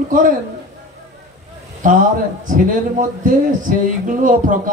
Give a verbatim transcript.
করেন তার ছেলের মধ্যে সেইগুলো প্রকাশ